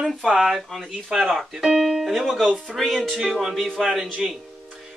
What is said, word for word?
and five on the E flat octave, and then we'll go three and two on B flat and G.